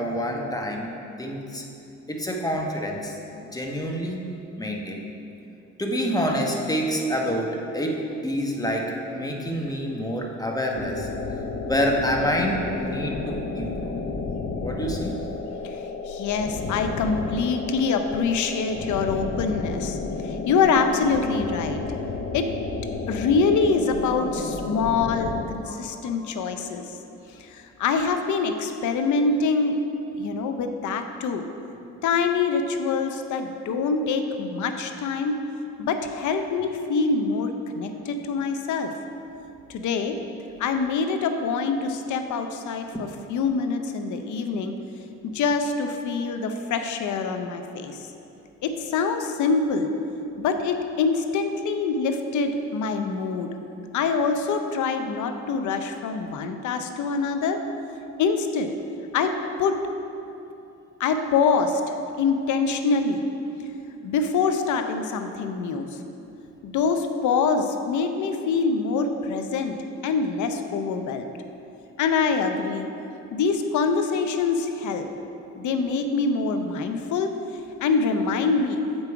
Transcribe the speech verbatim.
one time thinks it's a confidence genuinely maintained. To be honest, takes about it is like making me more awareness where I might need to improve. What do you see? Yes, I completely appreciate your openness. You are absolutely right. It really is about small, consistent choices. I have been experimenting, you know, with that too. Tiny rituals that don't take much time but help me feel more connected to myself. Today, I made it a point to step outside for a few minutes in the evening just to feel the fresh air on my face. It sounds simple, but it instantly lifted my mood. I also tried not to rush from one task to another. Instead, I put I paused intentionally before starting something new. Those pause made me feel more present and less overwhelmed. And I agree, these conversations help. They make me more mindful and remind me